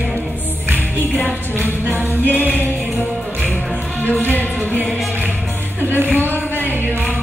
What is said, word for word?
I gra wciąż na mnie, bo dobrze to wie, że porwę ją.